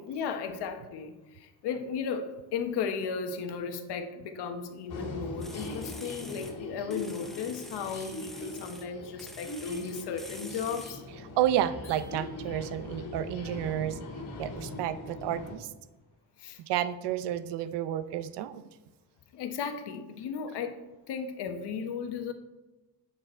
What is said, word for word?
Yeah, exactly. When, you know, in careers, you know, respect becomes even more interesting. Like, you ever notice how people sometimes respect only certain jobs? Oh yeah, like doctors and en- or engineers get respect, but artists, janitors or delivery workers don't. Exactly. But, you know, I think every role deserves.